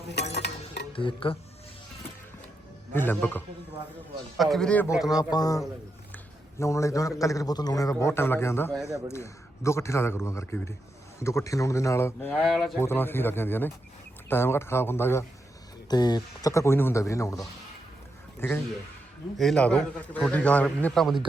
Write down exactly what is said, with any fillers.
ਤੇ ਇੱਕ ਇਹ ਲਿੰਬਕ। ਬਾਕੀ ਵੀਰੇ ਬੋਤਲਾਂ ਆਪਾਂ ਲਾਉਣ ਵਾਲੇ ਜਦੋਂ ਕੱਲੀ ਕੱਲੀ ਬੋਤਲ ਲਾਉਣੇ ਦਾ ਬਹੁਤ ਟਾਈਮ ਲੱਗ ਜਾਂਦਾ, ਦੋ ਇਕੱਠੇ ਲਾ ਦਿਆ ਕਰੂਗਾ ਕਰਕੇ ਵੀਰੇ। ਦੋ ਇਕੱਠੇ ਲਾਉਣ ਦੇ ਨਾਲ ਬੋਤਲਾਂ ਠੀਕ ਲੱਗ ਜਾਂਦੀਆਂ ਨੇ, ਟਾਈਮ ਘੱਟ ਖਰਾਬ ਹੁੰਦਾ ਗਾ ਤੇ ਚੱਕਰ ਕੋਈ ਨਹੀਂ ਹੁੰਦਾ ਵੀਰੇ ਲਾਉਣ ਦਾ। ਠੀਕ ਹੈ ਜੀ, ਇਹ ਲਾ ਦਿਓ। ਤੁਹਾਡੀ ਗਾਂ ਨੇ ਭਰਾਵਾਂ ਦੀ